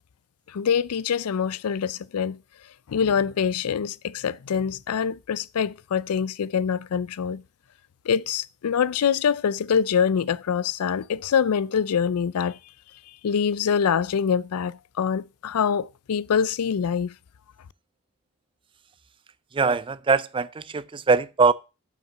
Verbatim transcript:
They teach us emotional discipline. You learn patience, acceptance, and respect for things you cannot control. It's not just a physical journey across sand, it's a mental journey that leaves a lasting impact on how people see life. Yeah, you know, that mental shift is very powerful